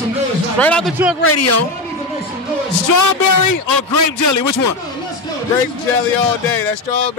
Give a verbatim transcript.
Straight out the truck radio. Strawberry or grape jelly? Which one? Grape jelly all day. That's strawberry.